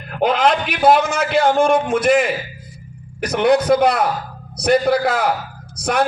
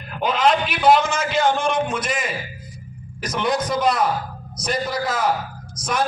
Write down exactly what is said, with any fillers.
और आपकी भावना के अनुरूप मुझे इस लोकसभा क्षेत्र का